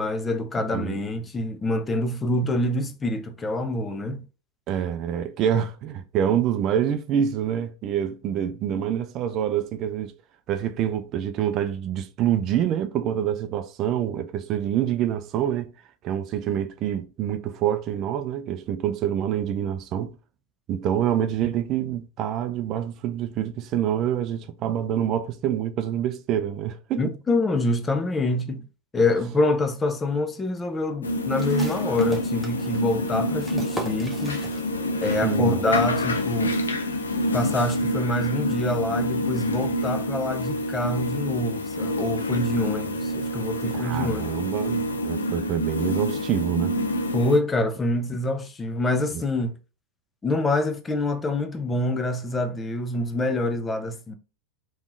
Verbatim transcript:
mais educadamente, mantendo o fruto ali do espírito, que é o amor, né? É, que é, que é um dos mais difíceis, né? E é, de- ainda mais nessas horas assim que a gente parece que tem, von- a gente tem vontade de, de explodir, né? Por conta da situação, é questões de indignação, né? Que é um sentimento que muito forte em nós, né? Que acho que em todo ser humano é indignação. Então, realmente, a gente tem que estar debaixo do fruto do Espírito, que senão a gente acaba dando mau testemunho, e fazendo besteira, né? Então, justamente, é, pronto, a situação não se resolveu na mesma hora. Eu tive que voltar para Xixique, é, Uhum. acordar, tipo, passar, acho que foi mais um dia lá e depois voltar para lá de carro de novo, sabe? Ou foi de ônibus, acho que eu voltei foi de ônibus. Caramba, é, foi, foi bem exaustivo, né? Foi, cara, foi muito exaustivo, mas assim, no mais eu fiquei num hotel muito bom, graças a Deus, um dos melhores lá da cidade.